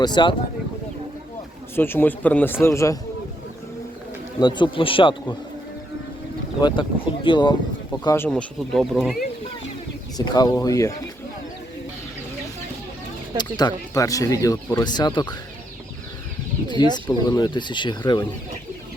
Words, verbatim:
Поросят. Все чомусь перенесли вже на цю площадку. Давайте так по ходу діла вам покажемо, що тут доброго, цікавого є. Так, перший відділ поросяток. дві з половиною тисячі гривень.